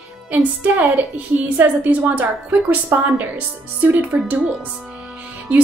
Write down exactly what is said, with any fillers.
Instead, he says that these wands are quick responders, suited for duels.